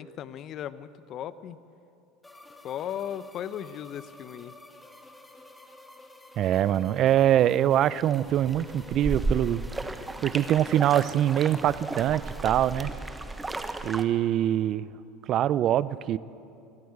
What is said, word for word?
que também era muito top. Só, só elogios desse filme aí. É, mano, é, eu acho um filme muito incrível pelo, porque ele tem um final assim meio impactante e tal, né? E claro, óbvio que